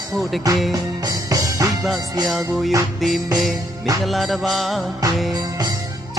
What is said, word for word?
ဖို့တကယ်မိဘဆရာကိုယုတ်သိမဲမင်္ဂလာတစ်ပါး